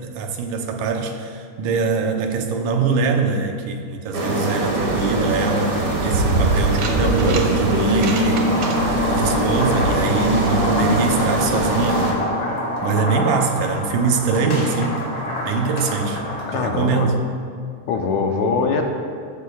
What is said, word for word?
assim, dessa parte da, da questão da mulher, né, que muitas vezes é atribuída a ela esse papel de cuidadora, de mãe, de esposa, e aí não poderia estar sozinha. Mas é bem massa, cara, é um filme estranho, assim, bem interessante. Te recomendo. Pô, vou, vou ir